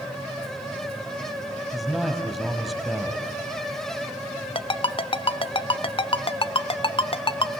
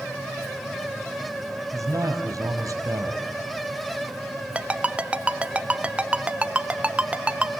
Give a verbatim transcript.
His knife was almost gone.